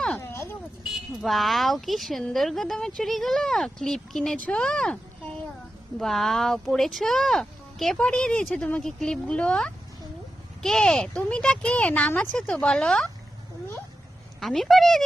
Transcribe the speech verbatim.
বাও, কি সুন্দর গো তোমার চুড়িগুলো। ক্লিপ কিনেছো? বাও, পরেছো? কে পরিয়ে দিয়েছে তোমাকে ক্লিপগুলো? কে? তুমিটা কে? নাম আছে তো বলো। আমি পরিয়ে